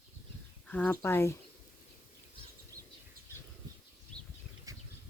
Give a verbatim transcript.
หาไป